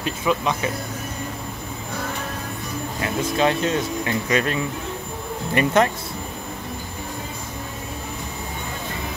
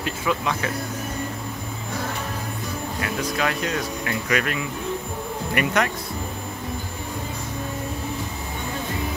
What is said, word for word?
Beachfront Market. And this guy here is engraving name tags.